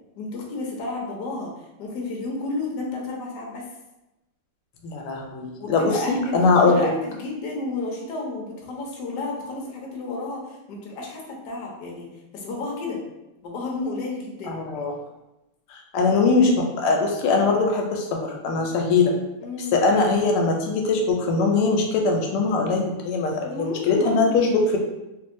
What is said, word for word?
بنت اختي بس طالعه لباباها، ممكن في اليوم كله تنام تلات اربع ساعات بس، يا لهوي، لا وبتبقى بصي انا اكتف هقول اكتف لك. جدا ونشيطه وبتخلص شغلها وبتخلص الحاجات اللي وراها وما بتبقاش حاسه بتعب يعني. بس باباها كده، باباها نومه قليل جدا. اه انا نومي مش م... آه، بصي انا برضه بحب السهر، انا سهيره. بس امم. انا هي لما تيجي تشبك في النوم هي مش كده، مش نومها قليل، هي ما... هي مشكلتها انها تشبك في